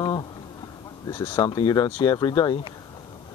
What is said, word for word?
Oh, this is something you don't see every day.